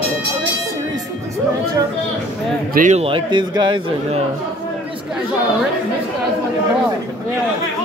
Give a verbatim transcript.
serious with this matchup. Yeah. Do you like these guys or no? This guy's all written. This guy's like a dog. Yeah.